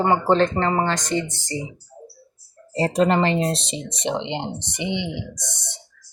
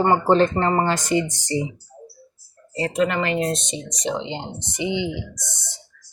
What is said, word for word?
mag-collect ng mga seeds eh. Ito naman yung seeds. So, yan. Seeds.